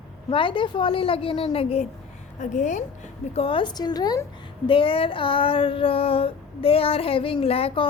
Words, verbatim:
Why they fall ill again and again? Again, because children, they are uh, they are having lack of